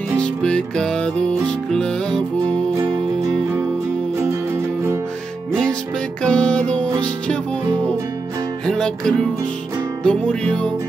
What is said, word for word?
mis pecados clavó, mis pecados llevó en la cruz do murió.